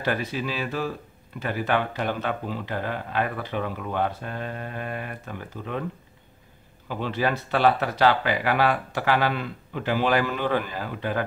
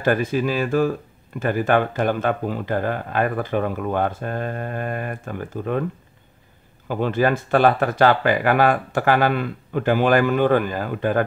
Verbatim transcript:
Dari sini itu dari ta dalam tabung udara air terdorong keluar set, sampai turun. Kemudian setelah tercapai karena tekanan udah mulai menurun ya, udara